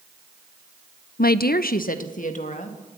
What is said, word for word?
"My dear," she said to Theodora,